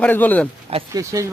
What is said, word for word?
বলে দেন আজকে শেষ